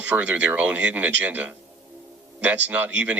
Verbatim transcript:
further their own hidden agenda. That's not even